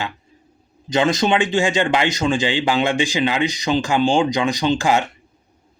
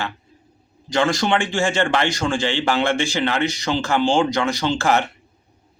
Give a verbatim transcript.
জনশুমারি দুই হাজার বাইশ অনুযায়ী বাংলাদেশে নারীর সংখ্যা মোট জনসংখ্যার